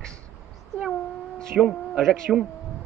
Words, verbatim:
Sion. Sion, Ajaccio.